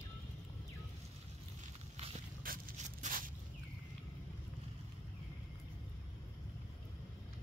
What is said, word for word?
(no speech)